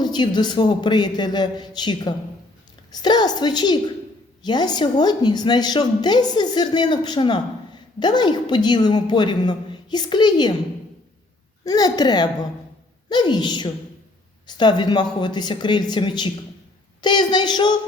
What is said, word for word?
Летів до свого приятеля Чіка. «Здравствуй, Чік! Я сьогодні знайшов десять зернинок пшона. Давай їх поділимо порівну і склюємо». «Не треба. Навіщо?» – став відмахуватися крильцями Чік. «Ти знайшов?